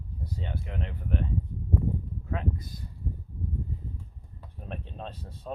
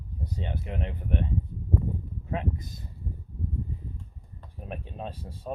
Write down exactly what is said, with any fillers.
Let's see how it's going over the cracks. It's going to make it nice and solid.